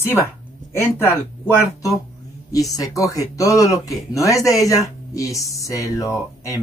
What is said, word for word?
Sí va, entra al cuarto y se coge todo lo que no es de ella y se lo envía.